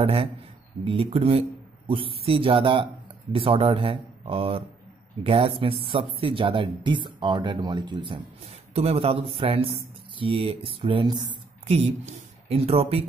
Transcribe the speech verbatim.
है, लिक्विड में उससे ज़्यादा डिसऑर्डर्ड है और गैस में सबसे ज़्यादा डिसऑर्डर्ड मॉलिक्यूल्स हैं। तो मैं बता दूं फ्रेंड्स, ये स्टूडेंट्स की एंट्रोपी